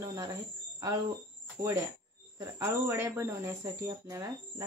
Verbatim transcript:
बनवणार आहेत आळू वड्या। तर आळू वड्या बनवण्यासाठी आपल्याला